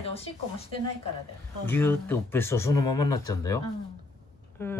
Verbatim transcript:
おしっこもしてないからだよ。ギューっておっぺっそうそのままになっちゃうんだよ。うん